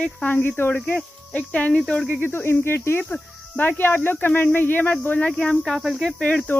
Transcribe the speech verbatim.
एक फांगी तोड़ के, एक टहनी तोड़ के कि तू इनके टीप। बाकी आप लोग कमेंट में ये मत बोलना कि हम काफल के पेड़ तोड़